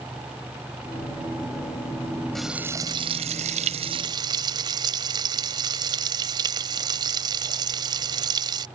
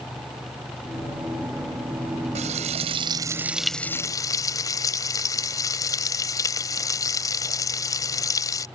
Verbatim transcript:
(no speech)